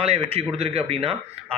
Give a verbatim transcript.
வெற்றி கொடுத்துருக்கு அப்படின்னா